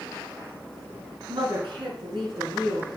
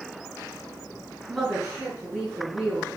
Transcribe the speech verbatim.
Mother can't believe the real